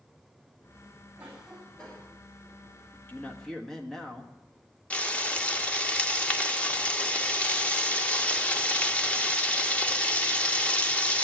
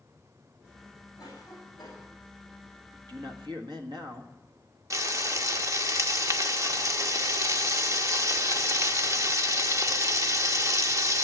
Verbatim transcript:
Do not fear men now.